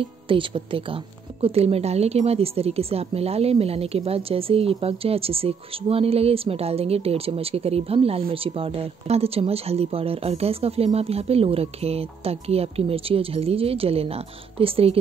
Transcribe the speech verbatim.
तेज पत्ते का को तेल में डालने के बाद इस तरीके से आप मिला लें। मिलाने के बाद जैसे ये पक जाए, अच्छे से खुशबू आने लगे, इसमें डाल देंगे डेढ़ चम्मच के करीब हम लाल मिर्ची पाउडर, आधा चम्मच हल्दी पाउडर और गैस का फ्लेम आप यहाँ पे लो रखें ताकि आपकी मिर्ची और हल्दी जो जले ना। तो इस तरीके